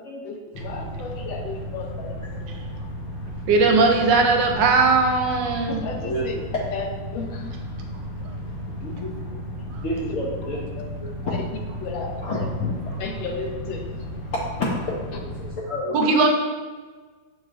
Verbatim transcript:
Get the monies out of the pound. That's just it. This is what this is. Thank you for that. Thank you. Who keep up?